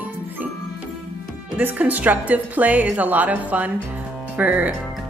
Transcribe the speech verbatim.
See? This constructive play is a lot of fun for